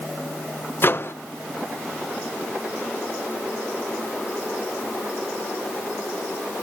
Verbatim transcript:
(no speech)